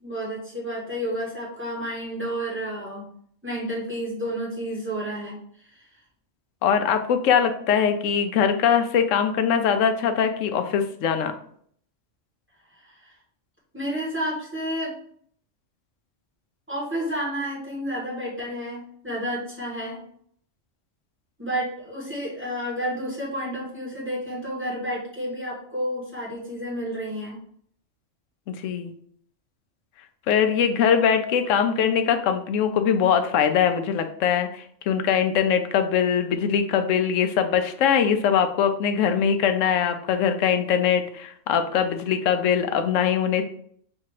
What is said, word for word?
बहुत अच्छी बात है, योगा से आपका माइंड और मेंटल पीस दोनों चीज हो रहा है। और आपको क्या लगता है कि घर का से काम करना ज्यादा अच्छा था कि ऑफिस जाना? मेरे हिसाब से ऑफिस जाना आई थिंक ज्यादा बेटर है, ज्यादा अच्छा है। बट उसे अ, अगर दूसरे पॉइंट ऑफ व्यू से देखें तो घर बैठ के भी आपको सारी चीजें मिल रही हैं। जी। पर ये घर बैठ के काम करने का कंपनियों को भी बहुत फायदा है, मुझे लगता है कि उनका इंटरनेट का बिल, बिजली का बिल, ये सब बचता है। ये सब आपको अपने घर में ही करना है, आपका घर का इंटरनेट, आपका बिजली का बिल। अब ना ही उन्हें